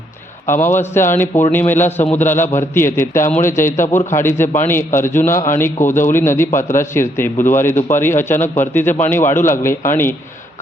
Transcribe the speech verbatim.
अमावस्या आणि पौर्णिमेला समुद्राला भरती येते, त्यामुळे जैतापूर खाडीचे पाणी अर्जुना आणि कोदवली नदी पात्रात शिरते. बुधवारी दुपारी अचानक भरतीचे पाणी वाढू लागले आणि